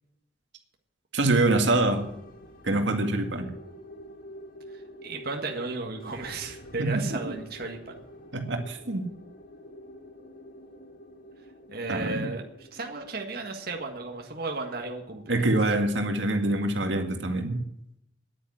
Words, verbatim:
Yo si veo un asado, que no falte choripán. Y pronto es lo único que comes del asado, el choripán. Eh, sándwich de miga no sé cuándo como, supongo que cuando hay un Es que cumpleaños. igual el sándwich de miga tiene muchas variantes también.